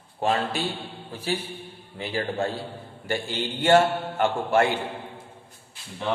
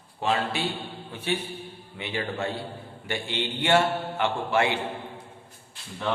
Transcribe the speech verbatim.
quantity which is measured by the area occupied, the